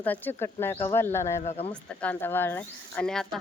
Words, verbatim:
आता चिकट नाही का वाढला नाही बघा, मस्त कांदा वाळलाय. आणि आता